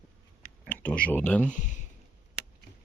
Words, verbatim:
То жоден.